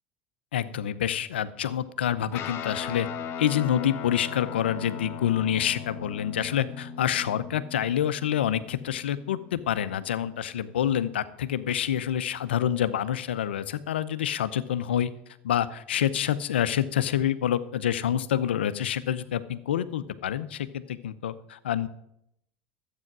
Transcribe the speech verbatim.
একদমই বেশ আ চমৎকারভাবে কিন্তু আসলে এই যে নদী পরিষ্কার করার যে দিকগুলো নিয়ে সেটা বললেন যে আসলে আ সরকার চাইলেও আসলে অনেক ক্ষেত্রে আসলে করতে পারে না। যেমনটা আসলে বললেন তার থেকে বেশি আসলে সাধারণ যে মানুষ যারা রয়েছে তারা যদি সচেতন হই বা স্বেচ্ছাচ আ স্বেচ্ছাসেবীমূলক যে সংস্থাগুলো রয়েছে সেটা যদি আপনি গড়ে তুলতে পারেন সেক্ষেত্রে কিন্তু আন